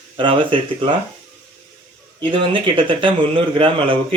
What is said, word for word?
ரவை சேர்த்துக்கலாம். இது வந்து கிட்டத்தட்ட முந்நூறு கிராம் அளவுக்கு